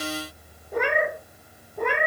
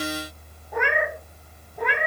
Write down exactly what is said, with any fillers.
(no speech)